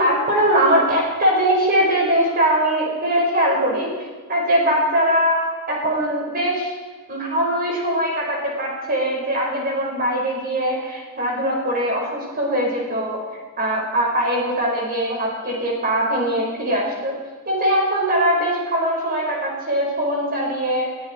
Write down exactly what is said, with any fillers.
তারপরে আমার একটা জিনিসের যে জিনিসটা আমি খেয়াল করি যে বাচ্চারা এখন বেশ ভালোই সময় কাটাতে পারছে। যে আগে যেমন বাইরে গিয়ে খেলাধুলা করে অসুস্থ হয়ে যেত, আহ পা- পায়ে গোতা লেগে হাত কেটে পা ভেঙে ফিরে আসতো, কিন্তু এখন তারা বেশ ভালো সময় কাটাচ্ছে ফোন চালিয়ে।